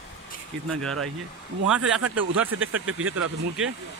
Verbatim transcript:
कितना गहरा है। वहाँ से जा सकते हो, उधर से देख सकते हो पीछे तरफ से मुड़ के।